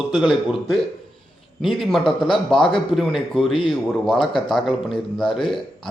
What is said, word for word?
சொத்துக்களை பொறுத்து நீதிமன்றத்தில் பாகப்பிரிவினை கோரி ஒரு வழக்கை தாக்கல் பண்ணியிருந்தார்.